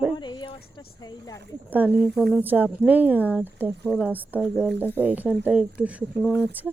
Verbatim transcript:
তা নিয়ে কোনো চাপ নেই। আর দেখো রাস্তায় জল, দেখো এখানটায় একটু শুকনো আছে।